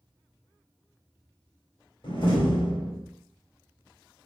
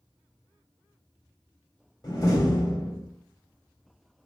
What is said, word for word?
(no speech)